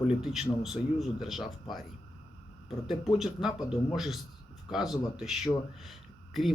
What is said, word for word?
політичного союзу держав парі. Проте почерк нападу може вказувати, що